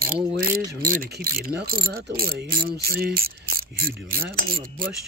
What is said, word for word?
Always remember to keep your knuckles out the way, you know what I'm saying? You do not want to bust